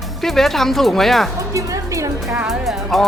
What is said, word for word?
พี่เบสทำถูกไหมอ่ะที่ไม่ต้องตีลังกาเลยเหรอ